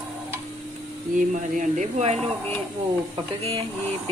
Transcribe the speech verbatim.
ये हमारे अंडे बॉयल हो गए, वो पक गए हैं। ये